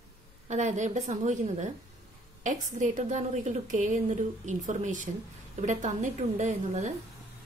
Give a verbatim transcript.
അതായത് ഇവിടെ സംഭവിക്കുന്നത് X greater than or equal to K എന്നൊരു ഇൻഫർമേഷൻ ഇവിടെ തന്നിട്ടുണ്ട് എന്നുള്ളത്